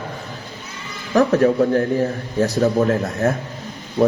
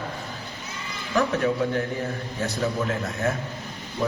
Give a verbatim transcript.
Apa jawabannya ini ya? Ya sudah boleh lah ya.